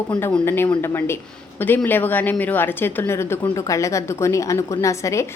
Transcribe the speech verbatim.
కుండా ఉండనే ఉండమండి. ఉదయం లేవగానే మీరు అరచేతులను రుద్దుకుంటూ కళ్ళగద్దుకొని అనుకున్నా సరే